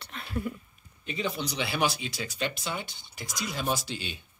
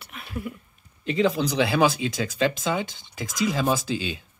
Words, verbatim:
Ihr geht auf unsere Hemmers E-Tex Website textilhemmers punkt de.